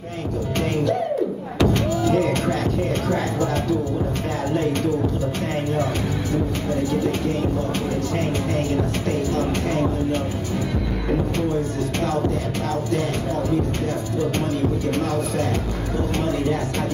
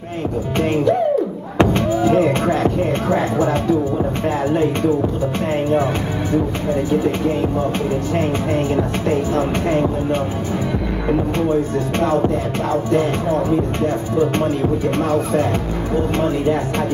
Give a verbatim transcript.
Banger, banger. Head crack, head crack, what I do with a valet do, put a bang up. Dudes better get the game up, with a chain hanging, I stay untangling them. And the boys is bout that, bout that. Call me to death, put money where your mouth at. Put money, that's how you